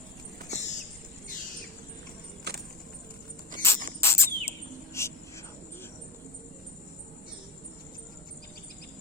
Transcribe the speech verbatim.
(no speech)